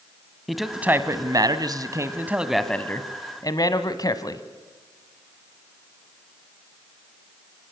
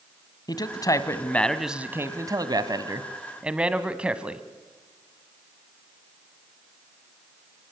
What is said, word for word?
He took the typewritten matter just as it came from the telegraph editor, and ran over it carefully.